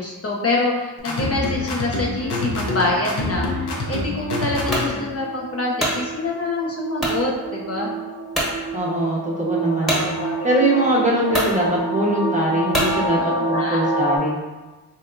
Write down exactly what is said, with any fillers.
gusto. Pero nag-message sila sa G C, magbayad na. Eh di kung talagang gusto na pag-project, eh, sila na lang sumagot, di ba? Oo, totoo naman. Pero yung mga ganun kasi dapat voluntary, hindi siya dapat compulsory.